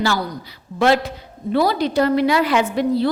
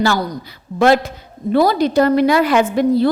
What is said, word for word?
noun, but no determiner has been used